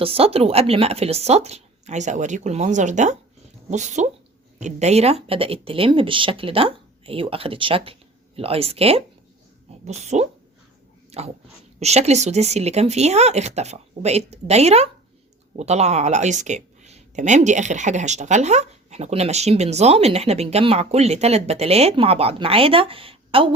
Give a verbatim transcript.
السطر. وقبل ما اقفل السطر عايزه اوريكم المنظر ده. بصوا الدايره بدات تلم بالشكل ده اهي، واخدت شكل الايس كاب. بصوا اهو، والشكل السداسي اللي كان فيها اختفى وبقت دايره وطالعه على ايس كاب. تمام، دي اخر حاجه هشتغلها. احنا كنا ماشيين بنظام ان احنا بنجمع كل ثلاث بتلات مع بعض ما عدا اول